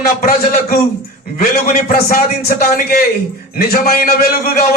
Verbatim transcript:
ఉన్న ప్రజలకు వెలుగుని ప్రసాదించటానికే నిజమైన వెలుగుగా